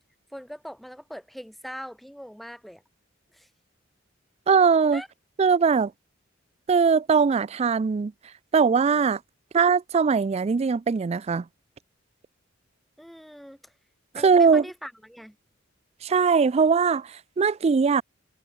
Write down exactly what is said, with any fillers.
ฝนก็ตกมา แล้วก็เปิดเพลงเศร้า พี่งงมากเลยอะ เออ คือแบบ คือตองอะทัน แต่ว่าถ้าสมัยเนี้ยจริงๆ ยังเป็นอยู่นะคะ อืม ไม่ คือ ไม่ค่อยได้ฟังแล้วไง ใช่ เพราะว่าเมื่อกี้อะ